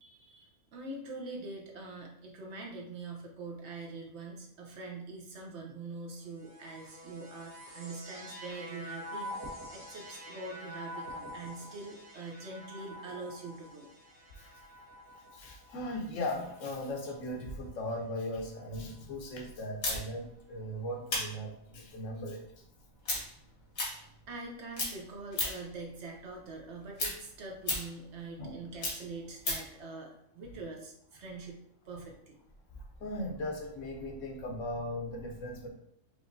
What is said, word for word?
Uh, it truly did. Uh, it reminded me of a quote I read once: "A friend is someone who knows you as you are, understands where you have been, accepts what you have become, and still uh, gently allows you to grow." Ah, yeah, uh, that's a beautiful thought by yours. And who says that I learned uh, what to remember, remember it? I can't recall uh, the exact author, uh, but it stuck with me. Uh, it encapsulates that uh, vitreous friendship perfectly. Ah, does it make me think about the difference